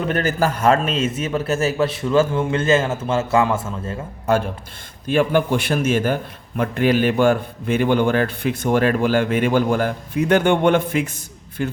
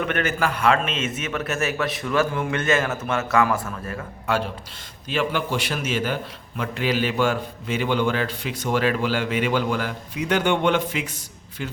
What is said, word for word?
Budget इतना hard नहीं है, ईजी है, पर कैसे एक बार शुरुआत में मिल जाएगा ना तुम्हारा काम आसान हो जाएगा। आ जाओ, तो ये अपना क्वेश्चन दिया था, material, labour, variable overhead, fix overhead बोला है, वेरिएबल बोला है, फिर इधर तो बोला फिक्स, फिर